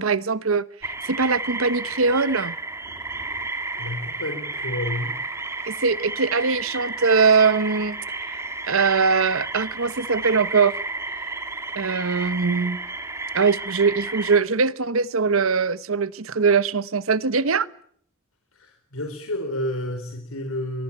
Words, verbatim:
Par exemple, euh, c'est pas la compagnie créole. La compagnie créole. Et c'est, et qui- allez, ils chantent. euh, euh, ah, comment ça s'appelle encore? Euh, ah, il faut que je, il faut que je, je vais retomber sur le, sur le titre de la chanson. Ça ne te dit rien? Bien sûr, euh, c'était le